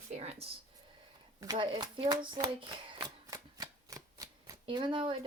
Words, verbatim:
interference. But it feels like, even though it